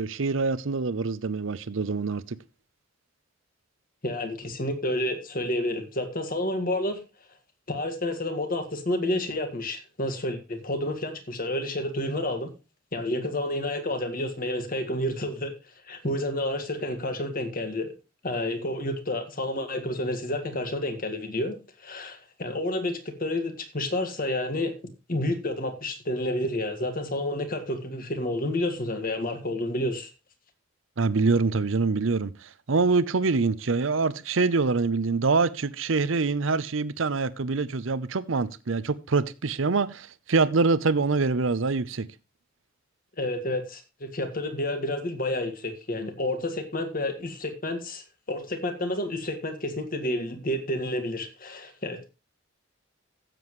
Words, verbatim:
Şehir hayatında da varız demeye başladı o zaman artık. Yani kesinlikle öyle söyleyebilirim. Zaten Salomon bu aralar Paris'te mesela moda haftasında bile şey yapmış. Nasıl söyleyeyim? Podyuma falan çıkmışlar. Öyle şeyler duyumlar aldım. Yani yakın zamanda yeni ayakkabı alacağım. Biliyorsun benim eski ayakkabım yırtıldı. Bu yüzden de araştırırken karşıma denk geldi. Ee, o YouTube'da Salomon ayakkabı önerisi izlerken karşıma denk geldi video. Yani orada bile çıktıkları çıkmışlarsa yani büyük bir adım atmış denilebilir ya. Zaten Salomon ne kadar köklü bir firma olduğunu biliyorsun sen veya marka olduğunu biliyorsun. Ha, biliyorum tabii canım, biliyorum. Ama bu çok ilginç ya. Ya artık şey diyorlar, hani bildiğin dağa çık, şehre in, her şeyi bir tane ayakkabıyla çöz. Ya bu çok mantıklı ya. Çok pratik bir şey ama fiyatları da tabii ona göre biraz daha yüksek. Evet, evet. Fiyatları bir, biraz değil bayağı yüksek. Yani orta segment veya üst segment, orta segment demez ama üst segment kesinlikle diye, diye- denilebilir. Yani